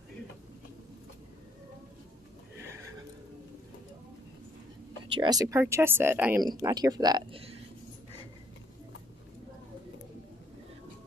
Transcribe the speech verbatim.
Jurassic Park chess set. I am not here for that.